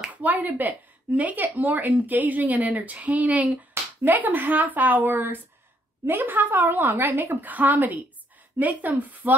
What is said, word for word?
quite a bit. Make it more engaging and entertaining. Make them half hours. Make them half hour long, right? Make them comedies. Make them fun.